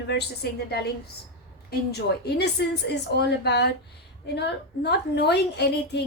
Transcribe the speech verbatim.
universe is saying that, darlings, enjoy. Innocence is all about, you know, not knowing anything